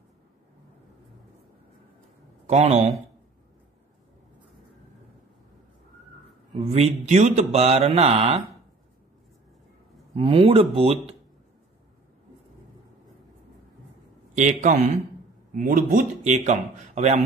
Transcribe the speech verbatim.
कणों विद्युत भारना मूलभूत एकम मूलभूत एकम। हवे आ